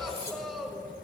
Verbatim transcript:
(no speech)